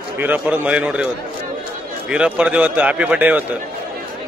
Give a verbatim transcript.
ವೀರಪ್ಪರದ ಮನೆ ನೋಡ್ರಿ ಇವತ್ತು. ವೀರಪ್ಪರದ ಇವತ್ತು ಹ್ಯಾಪಿ ಬರ್ಡೇ ಇವತ್ತು.